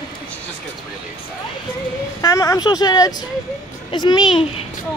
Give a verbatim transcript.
She just gets really excited. I'm, I'm so excited. It's me.